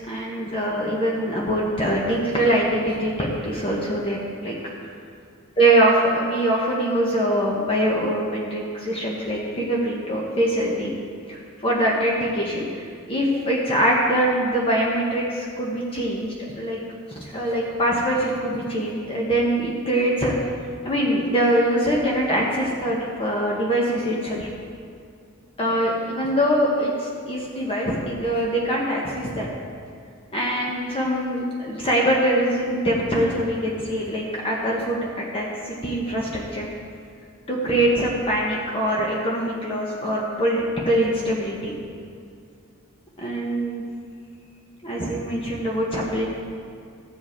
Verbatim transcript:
And uh, even about uh, digital identity theft is also there. Like they often we often use uh, biometric systems like fingerprint or face I D for the authentication. If it's hacked, then the biometrics could be changed, like uh, like passwords it could be changed. And then it creates. A, I mean, the user cannot access that uh, device essentially. Uh, even though it's his device, it, uh, they can't access that. And some cyber terrorism thefts also we can see, like hacker could attack city infrastructure to create some panic or economic loss or political instability. And as you mentioned about supply